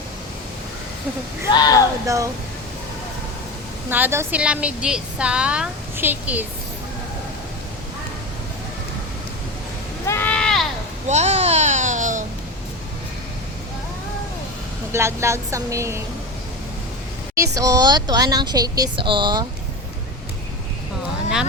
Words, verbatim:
Wow daw. Na daw sila medyo sa Shakey's. Wow! Wow! Maglag-lag sa me. Shakey's oh, tuwa ng Shakey's oh. Oh,